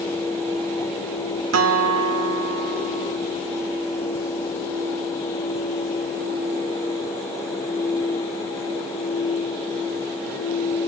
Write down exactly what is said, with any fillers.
(no speech)